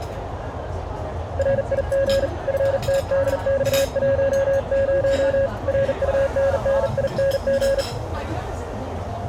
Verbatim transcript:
(no speech)